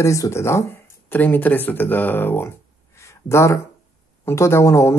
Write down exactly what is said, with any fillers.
trei sute, da? trei mii trei sute de omi. Dar întotdeauna o